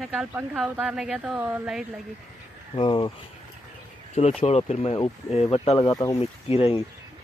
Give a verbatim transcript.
कल पंखा उतारने गया तो लाइट लगी। हाँ चलो छोड़ो, फिर मैं वट्टा लगाता हूँ, मिट्टी रहेंगी।